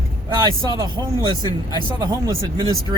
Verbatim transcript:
Well, I saw the homeless and I saw the homeless administering